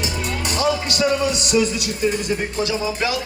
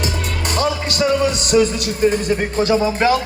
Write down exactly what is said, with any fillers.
Alkışlarımız sözlü çiftlerimize bir kocaman bir alkış.